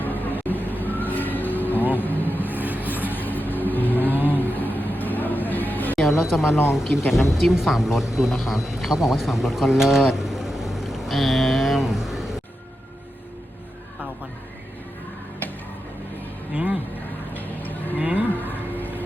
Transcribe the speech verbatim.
เดี๋ยวเราจะมาลองกินกับน้ำจิ้มสามรสดูนะคะเขาบอกว่าสามรสก็เลิศอ่าเปล่าก่อนอืมอืม